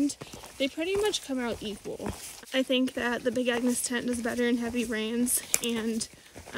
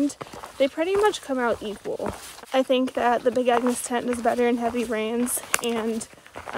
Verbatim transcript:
and they pretty much come out equal. I think that the Big Agnes tent is better in heavy rains, and